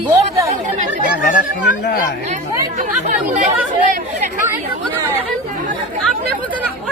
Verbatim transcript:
যারা শুনেন না